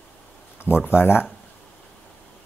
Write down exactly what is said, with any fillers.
หมดวาระ